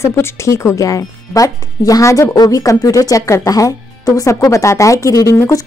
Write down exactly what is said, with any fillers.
सब कुछ ठीक हो गया है। बट यहाँ जब ओवी कंप्यूटर चेक करता है तो वो सबको बताता है कि रीडिंग में कुछ